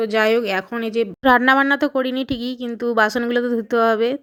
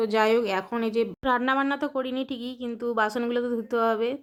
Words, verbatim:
তো যাই হোক, এখন এই যে রান্নাবান্না তো করিনি ঠিকই, কিন্তু বাসনগুলো তো ধুতে হবে।